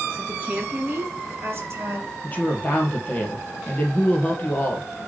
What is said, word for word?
At the camp, you mean? asked Tad. But you are bound to fail, and then who will help you all?